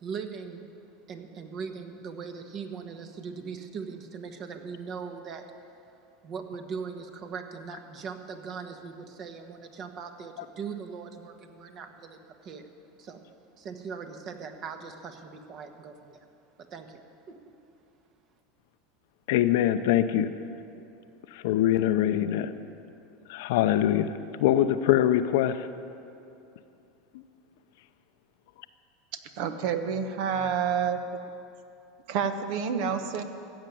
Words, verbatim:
living and, and breathing the way that he wanted us to do, to be students, to make sure that we know that what we're doing is correct and not jump the gun, as we would say, and want to jump out there to do the Lord's work and we're not really prepared. So since he already said that, I'll just hush and be quiet and go from there. But thank you. Amen. Thank you for reiterating that. Hallelujah. What was the prayer request? Okay, we have Kathleen Nelson.